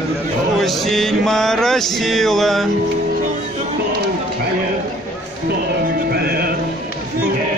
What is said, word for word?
Осень моросила.